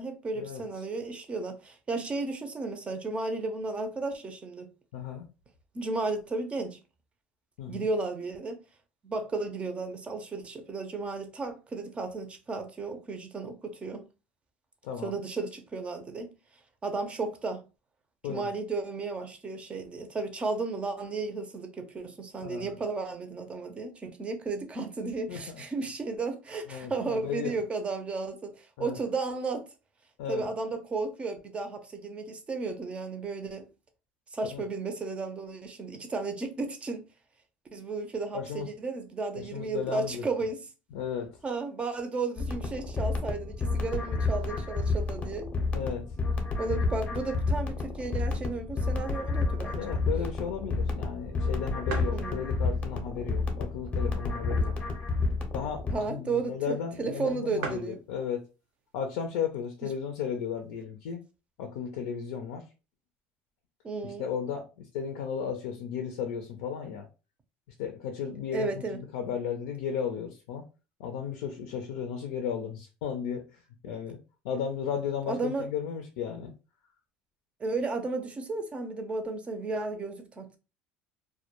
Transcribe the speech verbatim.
Hep böyle bir Evet. senaryoya işliyorlar. Ya şeyi düşünsene, mesela Cumali ile bunlar arkadaş ya şimdi. Aha. Cumali tabii genç. Hı hı. Giriyorlar bir yere. Bakkala giriyorlar mesela, alışveriş yapıyorlar. Cumali tak kredi kartını çıkartıyor. Okuyucudan okutuyor. Sonra Tamam. dışarı çıkıyorlar direkt. Adam şokta. Evet. Cumali'yi dövmeye başlıyor şey diye. Tabii çaldın mı lan, niye hırsızlık yapıyorsun sen diye. Niye Ha. para vermedin adama diye. Çünkü niye kredi kartı diye bir şeyden Evet. Haberi haberi yok adamcağızın. Ha. Otur da anlat. Tabii Evet. adam da korkuyor. Bir daha hapse girmek istemiyordur yani, böyle saçma Tamam. bir meseleden dolayı. Şimdi iki tane ciklet için biz bu ülkede hapse Başımız gireriz. Bir daha da yirmi başımız yıl daha belada diyorsun. çıkamayız. Evet. Ha, bari doğru düzgün bir şey çalsaydın. İki sigara mı çaldın çala çala diye. Evet. O da bir bak, bu da tam bir Türkiye gerçeğine uygun senaryo olurdu bence. Evet, böyle bir şey olabilir. Yani şeyden haberi yok. Kredi Hmm. kartından haberi yok. Akıllı telefonun haberi yok. Daha Ha doğru, te- nelerden telefonla da nelerden ödeniyor. haberi. Evet. Akşam şey yapıyoruz. Hiç. Televizyon seyrediyorlar diyelim ki. Akıllı televizyon var. İşte Hmm. orada istediğin kanalı açıyorsun, geri sarıyorsun falan ya. İşte kaçır bir yere Evet, evet. kaçırdık haberlerde de geri alıyoruz falan. Adam bir şaş- şaşırıyor. Nasıl geri aldınız falan diye. Yani adam radyodan başka bir şey Adama görmemiş ki yani. öyle adama düşünsene sen, bir de bu adam mesela V R gözlük